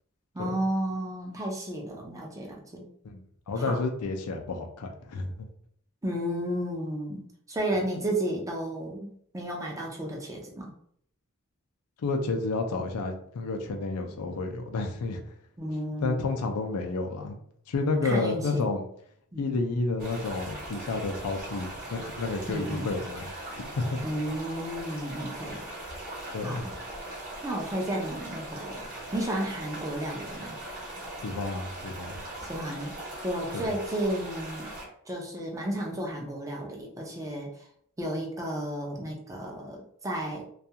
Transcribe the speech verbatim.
对，哦，太细了，了解了解。嗯，然后再来就是好，叠起来不好看。嗯，所以你自己都没有买到粗的茄子吗？除了茄子要找一下，那个全年有时候会有，但是但通嗯，常都没有啦。去那看个运气。那种一零一的那种底下的超市，那那个就一定会有卖。嗯，OK，对，好，那我推荐你那个，你喜欢韩国料理吗？喜欢啊，喜欢。喜欢。我对，最近就是蛮常做韩国料理，而且有一个那个在